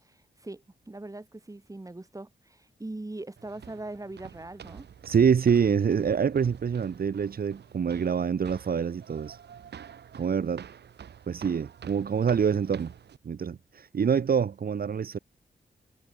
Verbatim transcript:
Sí, la verdad es que sí, sí, me gustó. Y está basada en la vida real, ¿no? Sí, sí, es, es- a mí me parece impresionante el hecho de cómo él graba dentro de las favelas y todo eso. Como de verdad, pues sí, eh, cómo, cómo salió de ese entorno. Muy interesante. Y no, y todo, cómo narra la historia.